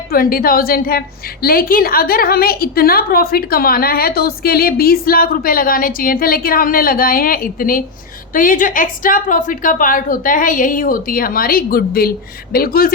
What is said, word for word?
Twenty thousand है। लेकिन अगर हमें इतना प्रॉफिट कमाना है तो उसके लिए बीस लाख रुपए लगाने चाहिए थे, लेकिन हमने लगाए हैं इतने। तो ये जो एक्स्ट्रा प्रॉफिट का पार्ट होता है यही होती है हमारी गुडविल। बिल्कुल